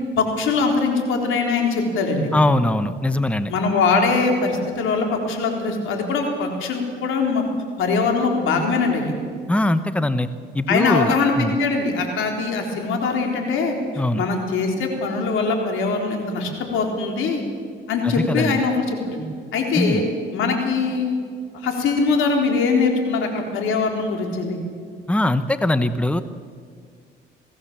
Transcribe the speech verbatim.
పక్షులు అంతరించిపోతున్నాయని ఆయన చెప్తాడండి. అవునవును. నిజమేనండి. మనం వాడే పరిస్థితుల వల్ల పక్షులు అంతరిస్తు అది కూడా పక్షులు కూడా మ పర్యావరణంలో ఒక భాగమేనండి అవి. ఆ! అంతే కదండీ. ఇప్పుడు ఆయన అవగాహన హ్మ్. పెంచాడండి. అక్కడ అది ఆ సినిమా ద్వారా ఏంటంటే, అవును. మనం చేసే పనుల వల్ల పర్యావరణం ఇంత నష్టపోతుంది అని అదే చెప్పి కదండీ. ఆయన ఒకటి చెప్పాడు. అయితే హ్మ్. మనకి ఆ సినిమా ద్వారా మీరేం నేర్చుకున్నారు అక్కడ పర్యావరణం గురించిని? ఆ! అంతే కదండీ. ఇప్పుడు